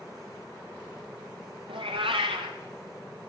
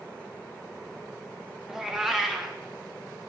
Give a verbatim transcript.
(no speech)